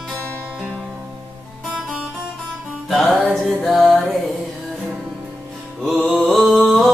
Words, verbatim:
ताजदारे हरम ओ